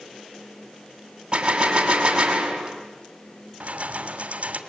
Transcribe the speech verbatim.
(no speech)